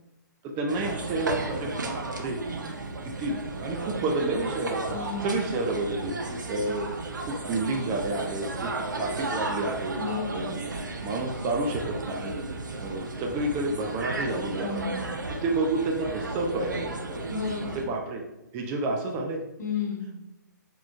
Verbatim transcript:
तर त्यांनाही आश्चर्य बापरे किती. आणि खूप बदलले सगळी शहरं बदलली. खूप बिल्डिंग झाल्या आहेत, खूप ट्राफिक वाढली आहे, माणूस चालू शकत नाही, सगळीकडे भरभराटी झालेली आहे. ते बघून त्यांना प्रस्ताव करायला ते बापरे हे जग असं झालंय.